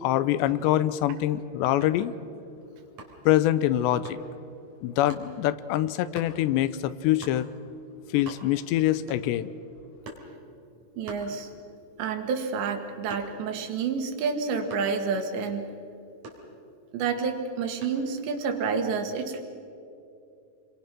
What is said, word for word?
Are we uncovering something already present in logic? That, that uncertainty makes the future feels mysterious again. Yes, and the fact that machines can surprise us and that like machines can surprise us, it's